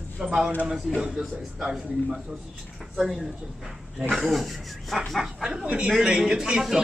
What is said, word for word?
Trabaho naman si Lodo sa Star Cinema. So, saan yun na siya? Like, oh. Ano po ini-play nyo dito?